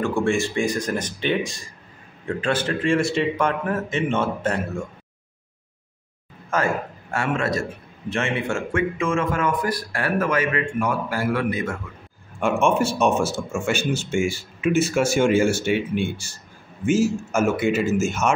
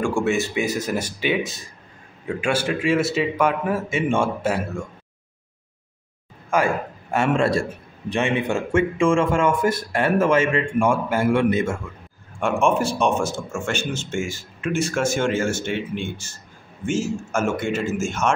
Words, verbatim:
Tokubei Spaces and Estates, your trusted real estate partner in North Bangalore. Hi, I'm Rajat. Join me for a quick tour of our office and the vibrant North Bangalore neighborhood. Our office offers a professional space to discuss your real estate needs. We are located in the heart